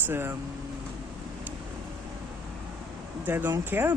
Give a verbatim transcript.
um, they don't care